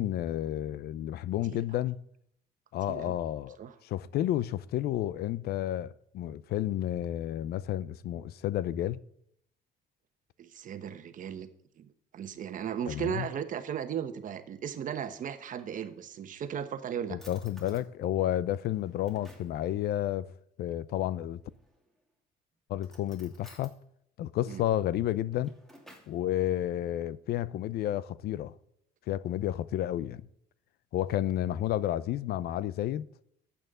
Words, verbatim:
اللي بحبهم خطير قوي. جدا. اه. خطير قوي اه بصراحه. شفت له شفت له انت م- فيلم آه، مثلا اسمه السادة الرجال. الساده الرجال. انا س- يعني انا المشكله ان انا تمام. اغلبيه الافلام القديمه بتبقى الاسم ده انا سمعت حد قاله بس مش فاكر انا اتفرجت عليه ولا انت لا. واخد بالك، هو ده فيلم دراما اجتماعية. في طبعا الاطار الكوميدي بتاعها. القصة مم. غريبة جدا، وفيها كوميديا خطيرة. فيها كوميديا خطيرة قوي يعني. هو كان محمود عبد العزيز مع معالي زايد.